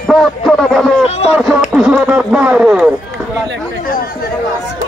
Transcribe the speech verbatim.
পথ চলে গেল পার্শ্ববর্তী সীমানার বাইরে।